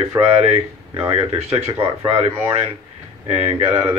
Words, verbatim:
Friday, you know, I got there six o'clock Friday morning and got out of